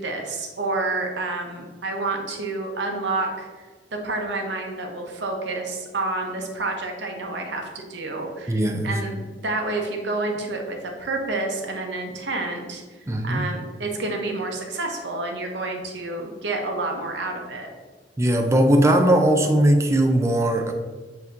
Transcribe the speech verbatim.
this, or um, I want to unlock the part of my mind that will focus on this project I know I have to do. Yes. And that way, if you go into it with a purpose and an intent, mm-hmm. um, it's going to be more successful and you're going to get a lot more out of it. Yeah, but would that not also make you more